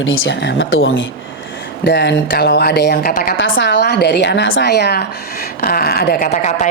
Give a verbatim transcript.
Indonesia, nah, metuangnya. Dan kalau ada yang kata-kata salah dari anak saya, uh, ada kata-kata